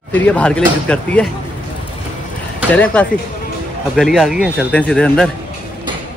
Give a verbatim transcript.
फिर ये बाहर के लिए जिद करती है। चले काशी, अब गली आ गई है, चलते हैं सीधे अंदर।